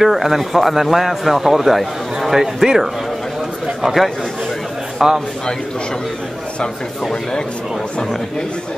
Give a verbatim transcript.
and then and then Lance, and then I'll call it a day. Okay, Dieter. Okay. Um, trying to show me something for next or something. Okay.